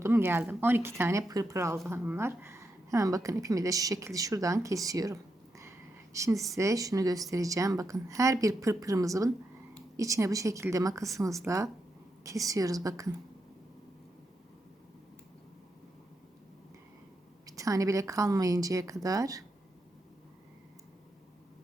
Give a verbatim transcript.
geldim. on iki tane pırpır aldı hanımlar. Hemen bakın ipimi de şu şekilde şuradan kesiyorum. Şimdi size şunu göstereceğim. Bakın her bir pırpırımızın içine bu şekilde makasımızla kesiyoruz. Bakın. Bir tane bile kalmayıncaya kadar